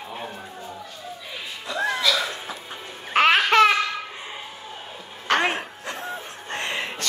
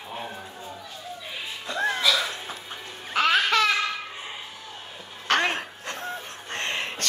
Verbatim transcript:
Oh my god.